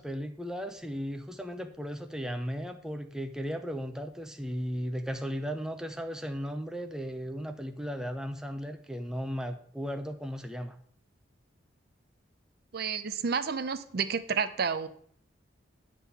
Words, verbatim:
películas y justamente por eso te llamé, porque quería preguntarte si de casualidad no te sabes el nombre de una película de Adam Sandler que no me acuerdo cómo se llama. Pues más o menos de qué trata o...